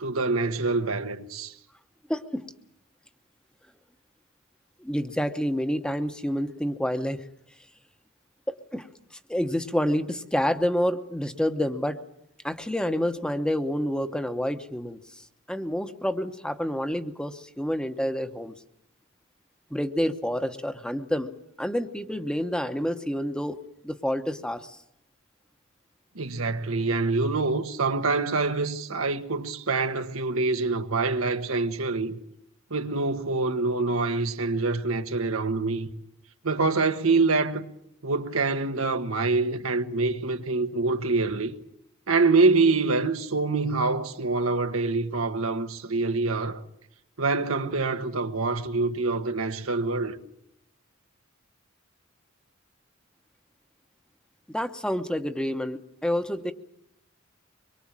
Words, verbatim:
to the natural balance. Exactly. Many times humans think wildlife exist only to scare them or disturb them, but actually animals mind their own work and avoid humans. And most problems happen only because humans enter their homes, break their forest or hunt them, and then people blame the animals even though the fault is ours. Exactly. And you know, sometimes I wish I could spend a few days in a wildlife sanctuary with no phone, no noise, and just nature around me. Because I feel that would calm the mind and make me think more clearly. And maybe even show me how small our daily problems really are when compared to the vast beauty of the natural world. That sounds like a dream, and I also think